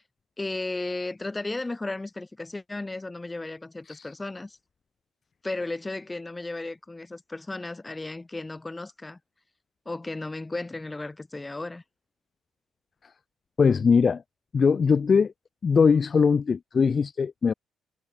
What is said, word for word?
Eh, trataría de mejorar mis calificaciones o no me llevaría con ciertas personas, pero el hecho de que no me llevaría con esas personas harían que no conozca o que no me encuentre en el lugar que estoy ahora. Pues mira, yo, yo te doy solo un tip. Tú dijiste, me